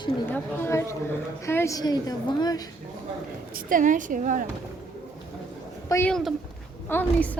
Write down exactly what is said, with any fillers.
Şimdi laf var. Her şeyde var. Cidden her şey var ama. Bayıldım. Al Nisa.